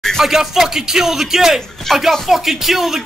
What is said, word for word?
I got fucking killed again! I got fucking killed again!